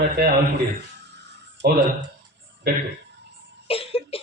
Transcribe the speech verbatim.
ಅವನು ಕುಡಿಯೋದು ಹೌದಾ ಬೇಕು